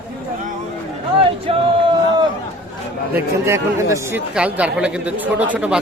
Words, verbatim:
দেখছেন যে এখন কিন্তু শীতকাল, যার ফলে কিন্তু ছোট ছোট